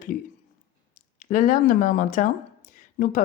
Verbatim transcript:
plus. Le lendemain matin, nous